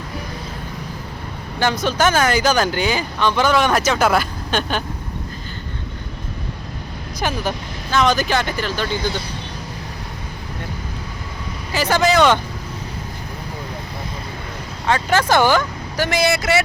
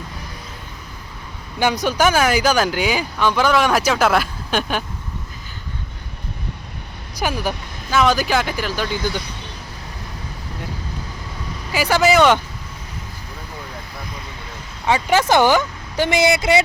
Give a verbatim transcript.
ನಮ್ಮ ಸುಲ್ತಾನ್ ಇದದನ್ರಿ ಅವ್ನು ಬರೋದ್ರೊಳಗೆ ಒಂದು ಹಚ್ಚೆ ಬಿಟ್ಟಾರ ಚಂದದ ನಾವು ಅದು ಕೇಳಕತ್ತೀರಲ್ಲ ದೊಡ್ಡ ಇದ್ದುದು कैसा भाई वो अठारह सौ तुम्हें एक रेट